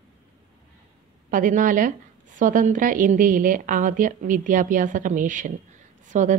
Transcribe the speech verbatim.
പതിനാല് സ്വതന്ത്ര ഇന്ത്യയിലെ ആദ്യ വിദ്യാഭ്യാസ കമ്മീഷൻ. സ്വതന്ത്ര